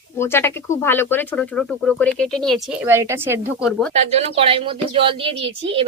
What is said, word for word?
মোচাটাকে খুব ভালো করে ছোট ছোট টুকরো করে কেটে নিয়েছি। এবার এটা সেদ্ধ করব, তার জন্য কড়াইয়ের মধ্যে জল দিয়ে দিয়েছি।